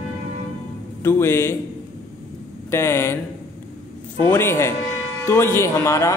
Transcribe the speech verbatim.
to A ten four ए है, तो ये हमारा